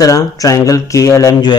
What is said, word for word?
तरह ट्रायंगल के L M जो है